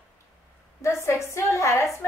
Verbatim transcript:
The sexual harassment